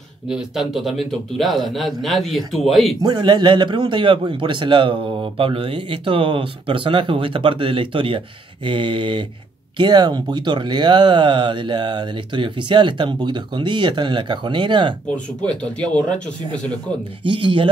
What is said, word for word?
están totalmente obturadas, nad, nadie estuvo ahí. Bueno, la, la, la pregunta iba por ese lado, Pablo. Estos personajes o esta parte de la historia, eh, ¿queda un poquito relegada de la, de la historia oficial? ¿Están un poquito escondidas? ¿Están en la cajonera? Por supuesto, al tío borracho siempre se lo esconde. Y, y a la